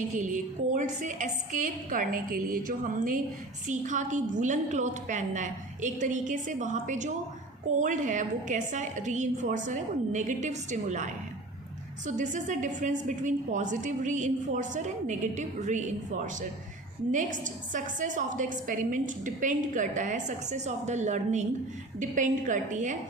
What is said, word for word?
के लिए, कोल्ड से एस्केप करने के लिए जो हमने सीखा कि वूलन क्लॉथ पहनना है, एक तरीके से वहाँ पे जो कोल्ड है वो कैसा रीइंफोर्सर है, वो नेगेटिव स्टिमुलाई है. So this is the difference between positive रीइंफोर्सर and negative रीइंफोर्सर. Next, success of the experiment depend करता है, success of the learning depend करती है